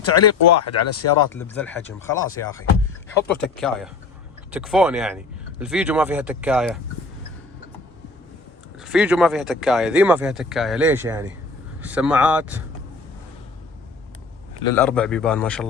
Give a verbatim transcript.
تعليق واحد على السيارات اللي بذا الحجم، خلاص يا اخي حطوا تكايه، تكفون يعني. الفيجو ما فيها تكايه، الفيجو ما فيها تكايه، ذي ما فيها تكايه، ليش يعني؟ السماعات للاربع بيبان ما شاء الله.